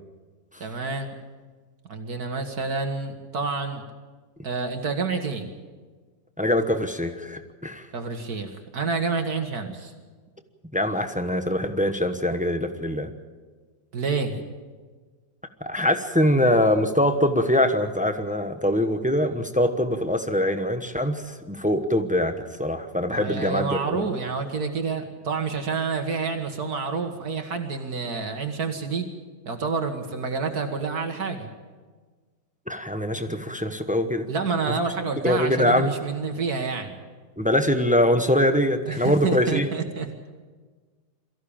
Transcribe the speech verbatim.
تمام. عندنا مثلا طبعا آه انت جامعة ايه؟ انا جامعه كفر الشيخ. كفر الشيخ. انا جامعة عين شمس. يا عم احسن ناس، انا بحب عين شمس يعني كده لله في لله. ليه؟ حاسس ان مستوى الطب فيه، عشان انت عارف ان انا طبيب وكده، مستوى الطب في القصر العيني وعين شمس فوق توب يعني الصراحه، فانا اه بحب يعني الجامعات دي معروف، عموما. يعني هو كده كده طبعا، مش عشان انا فيها يعني، بس هو معروف اي حد ان عين شمس دي يعتبر في مجالاتها كلها اعلى حاجة. يا عم ماشي، ما تنفخش نفسكم قوي كده. لا، ما ما انا اول تنفخش حاجة نفسكم قلتها قوي كده عشان يا انا مش عم. من فيها يعني. بلاش العنصريه ديت، احنا برضه كويسين.